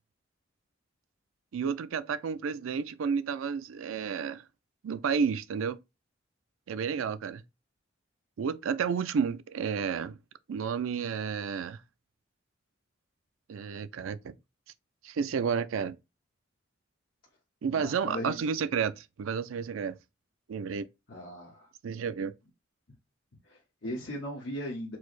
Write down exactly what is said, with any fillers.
e outro que ataca um presidente quando ele tava é, no país, entendeu? É bem legal, cara. O outro- até o último, é, o nome é, é. Caraca, esqueci agora, cara. Invasão ao Daí, Serviço Secreto. Invasão ao Serviço Secreto. Lembrei. ah, Você já viu. esse não vi ainda.